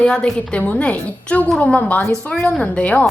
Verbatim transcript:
해야 되기 때문에 이쪽으로만 많이 쏠렸는데요.